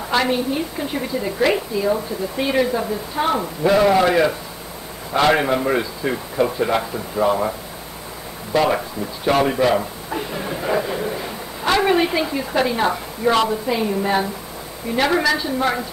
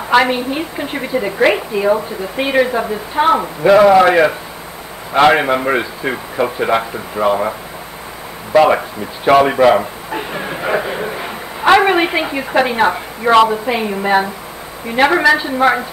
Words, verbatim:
I mean, he's contributed a great deal to the theatres of this town. Ah, yes. I remember his two cultured accent drama. Bollocks meets Charlie Brown. I really think you said enough. You're all the same, you men. You never mentioned Martin's